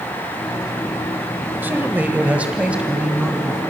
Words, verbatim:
So your radio has placed on you.